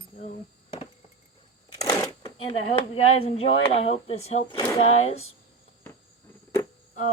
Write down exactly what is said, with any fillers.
So, and I hope you guys enjoyed. I hope this helped you guys.